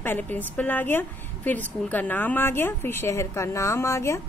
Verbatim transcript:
पहले प्रिंसिपल आ गया, फिर स्कूल का नाम आ गया, फिर शहर का नाम आ गया,